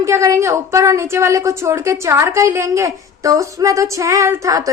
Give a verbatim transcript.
क्या करेंगे, ऊपर और नीचे वाले को छोड़ के चार का ही लेंगे, तो उसमें तो छह एल था तो